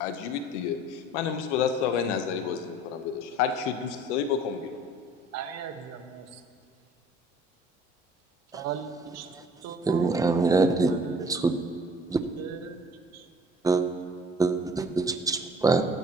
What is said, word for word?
عجیبید دیگه. من امروز با دست آقای نظری بازی میکنم داداش. هر کی دوست داری بکن بیرون. امیر عزیزم مرسی. امیر علی تو